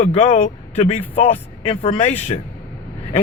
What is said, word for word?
go to be false information.